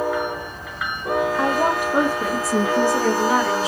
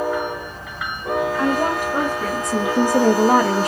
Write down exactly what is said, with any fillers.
I walked both routes and considered the latter